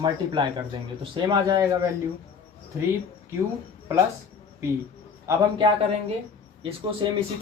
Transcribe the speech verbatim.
Multiply कर देंगे तो सेम आ जाएगा value three Q plus P. अब हम क्या करेंगे, इसको सेम इसी